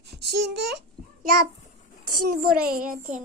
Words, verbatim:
Şimdi yap. Şimdi buraya yatayım.